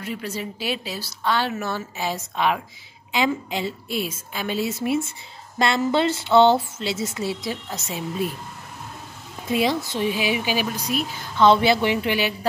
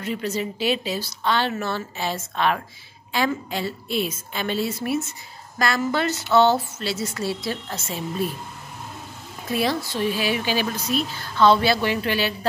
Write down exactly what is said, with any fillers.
representatives are known as our M L As. M L As means members of Legislative Assembly. Clear? So here you can able to see how we are going to elect the